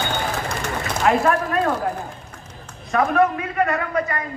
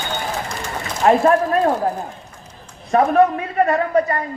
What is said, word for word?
ऐसा तो नहीं होगा ना, सब लोग मिलकर धर्म बचाएंगे।